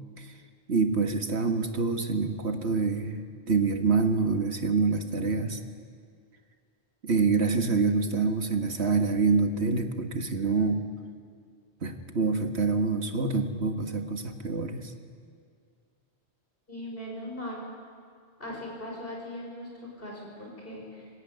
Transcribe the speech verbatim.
Y pues estábamos todos en el cuarto de, de mi hermano donde hacíamos las tareas. Eh, gracias a Dios no estábamos en la sala viendo tele porque si no, pues pudo afectar a uno de nosotros, nos pudo pasar cosas peores. Y menos mal, así pasó allí en nuestro caso, porque